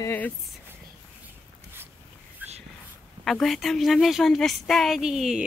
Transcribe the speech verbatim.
Agora estamos na mesma universidade.